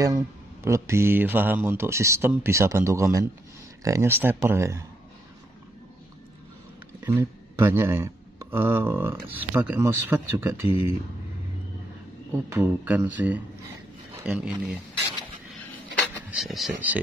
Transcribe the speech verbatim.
Yang lebih paham untuk sistem bisa bantu komen. Kayaknya stepper ya. Ini banyak ya. Uh, pakai MOSFET juga di. Oh bukan sih. Yang ini. Si, si, si.